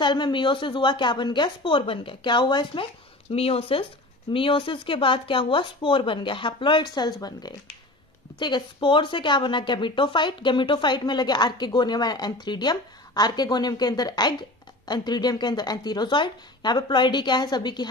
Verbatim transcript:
Cell में meiosis हुआ, क्या बन गया, स्पोर बन गया। क्या हुआ इसमें, मियोसिस, मियोसिस के बाद क्या हुआ, स्पोर बन गया, हैप्लॉइड सेल्स बन गए। ठीक है, स्पोर से क्या बना, गैमेटोफाइट, गैमेटोफाइट में लगे आर्किगोनियम एंड एंथ्रीडियम, आर्किगोनियम के अंदर एग, एंथ्रीडियम के अंदर एंथीरोजॉइड। यहाँ पे प्लॉइडी क्या है, सभी की